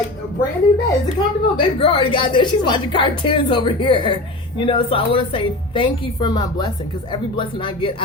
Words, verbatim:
A brand new bed. Is it comfortable? Baby girl already got there. She's watching cartoons over here. You know, so I want to say thank you for my blessing, because every blessing I get,